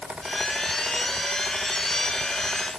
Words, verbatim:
(no speech)